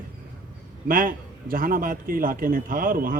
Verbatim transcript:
मैं जहानाबाद के इलाके में था और वहाँ